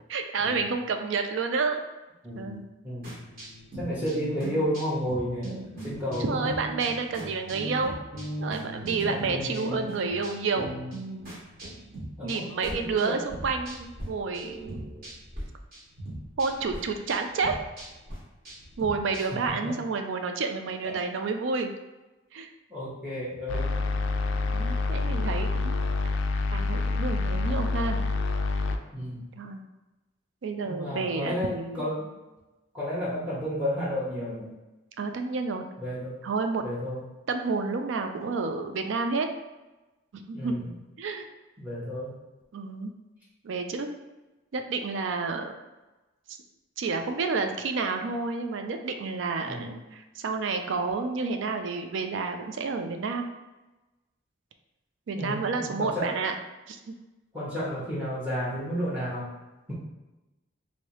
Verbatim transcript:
Trời ơi, mình không cập nhật luôn á. Ừ. Ừ. Ừ. Chắc ngày xưa đi người yêu đúng không, ngồi này trên cầu Trời đúng ơi, không? bạn bè đang cần gì là người yêu. Trời ơi, bạn đi với bạn bè chill hơn người yêu nhiều. Ờ, Nhìn mấy cái đứa xung quanh ngồi hôn chụt chụt chán chết. Ngồi mấy đứa bạn xong rồi ngồi nói chuyện với mấy đứa đấy nó mới vui. ok. Ừ. Thế mình thấy Hà Nội cũng nổi tiếng nhiều ha. Ừ. Trời, bây giờ Nhưng mà về có đã lẽ thấy. có có lẽ là vẫn còn vương vấn Hà Nội nhiều nhỉ. Ờ, tất nhiên rồi. Về thôi. Thôi một Về thôi. tâm hồn lúc nào cũng ở Việt Nam hết. Ừ. Về thôi. Ừ, về chứ. Nhất định là chỉ là không biết là khi nào thôi, nhưng mà nhất định là Ừ. sau này có như thế nào thì về già cũng sẽ ở Việt Nam. Việt Ừ. Nam vẫn là số Quan một bạn trọng ạ. quan trọng là khi nào già đến mức độ nào.